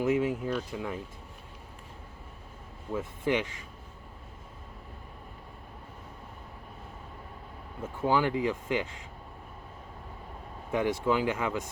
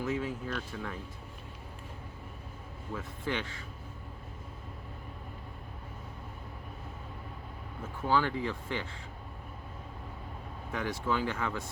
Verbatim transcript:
Leaving here tonight with fish. The quantity of fish that is going to have a